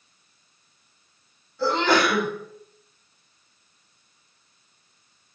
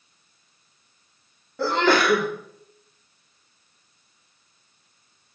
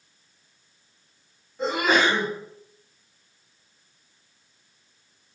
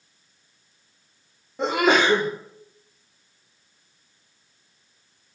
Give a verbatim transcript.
(no speech)